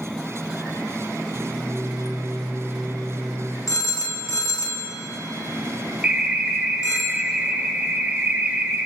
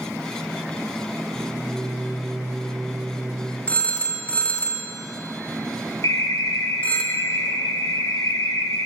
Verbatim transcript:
(no speech)